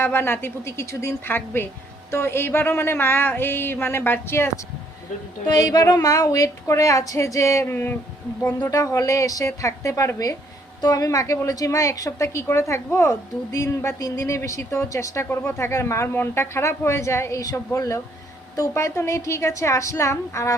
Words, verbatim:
আবার নাতিপুতি কিছুদিন থাকবে, তো এইবারও মানে মা এই মানে বাচ্চা আছে, তো এইবারও মা ওয়েট করে আছে যে বন্ধটা হলে এসে থাকতে পারবে। তো আমি মাকে বলেছি মা এক সপ্তাহ কি করে থাকবো, দুদিন বা তিন দিনের বেশি তো চেষ্টা করব থাকার, মার মনটা খারাপ হয়ে যায় এইসব বললেও, তো উপায় তো নেই। ঠিক আছে আসলাম। আর